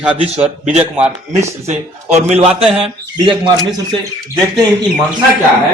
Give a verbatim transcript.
जिहादीश्वर विजय कुमार मिश्र से और मिलवाते हैं विजय कुमार मिश्र से, देखते हैं कि मंशा क्या है।